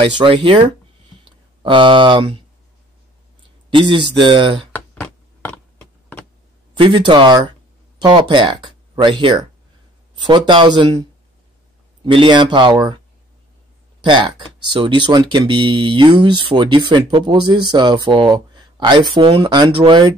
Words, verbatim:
Guys, right here, um, this is the Vivitar power pack right here, four thousand milliamp hour pack. So this one can be used for different purposes, uh, for iPhone, Android,